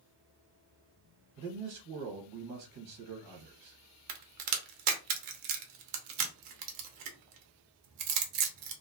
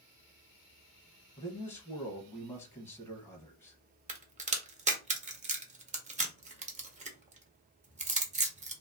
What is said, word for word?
But in this world, we must consider others.